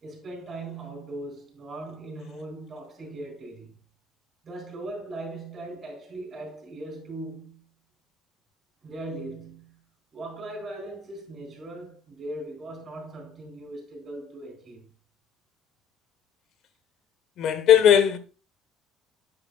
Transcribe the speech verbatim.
spend time outdoors, not in whole toxic air daily. The slower lifestyle actually adds years to their lives. Work-life balance is natural there because not something you struggle to achieve. Mental well